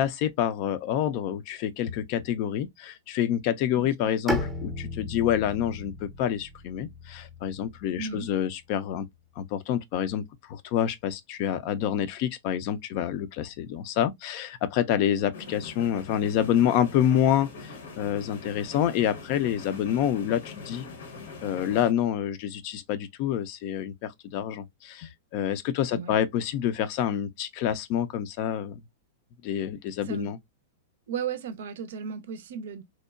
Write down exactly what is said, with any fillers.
classer par, heu, ordre où tu fais quelques catégories. Tu fais une catégorie, par exemple, où tu te dis: «Ouais, là, non, je ne peux pas les supprimer». Par exemple, les Mmh. choses, heu, super im importantes, par exemple, pour toi, je sais pas si tu a adores Netflix, par exemple, tu vas le classer dans ça. Après, tu as les applications, enfin, les abonnements un peu moins, heu, intéressants et après les abonnements où là, tu te dis: «Heu, là, non, heu, je les utilise pas du tout, heu, c'est, heu, une perte d'argent». Heu, est-ce que toi, ça te Ouais. paraît possible de faire ça, un petit classement comme ça, heu, des des Ça abonnements? Ouais, ouais, ça me paraît totalement possible,